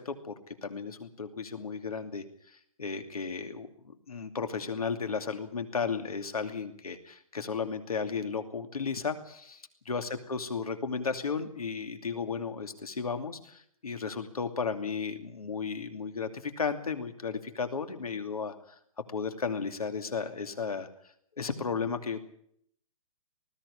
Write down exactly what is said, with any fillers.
porque también es un prejuicio muy grande, eh, que u un profesional de la salud mental es alguien que que solamente alguien loco utiliza. Yo acepto su recomendación y digo: "Bueno, este, sí vamos", y resultó para mí muy muy gratificante, muy clarificador, y me ayudó a a poder canalizar esa esa ese problema que yo